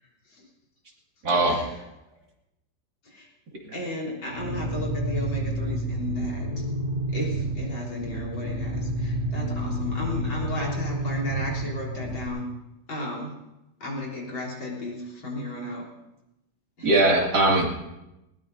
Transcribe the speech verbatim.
اه. And I- I'm gonna have to look at the omega threes in that, if it has any or what it has. That's awesome. I'm I'm glad to have learned that. I actually wrote that down. Um, I'm gonna get grass fed beef from here on out. Yeah. Um,